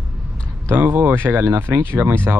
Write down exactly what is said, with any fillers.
Então eu vou chegar ali na frente, já vou encerrar o